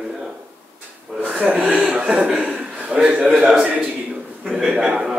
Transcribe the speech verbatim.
Ahora es el chiquito.